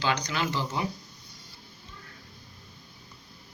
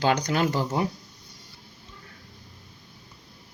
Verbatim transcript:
இப்போ அடுத்த நாள் பார்ப்போம்.